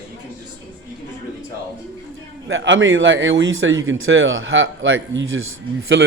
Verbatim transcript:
You can just you can just really tell. I mean, like, and when you say you can tell, how, like, you just you feel it